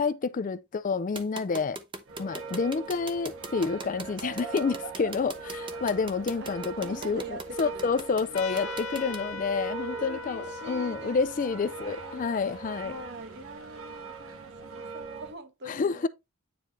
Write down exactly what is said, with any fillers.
帰ってくるとみんなで、まあ、出迎えっていう感じじゃないんですけど、まあでも玄関のとこにしゅそうそうそうそうやってくるので、本当にかわ、うん、嬉しいです。はいはい。そう、本当に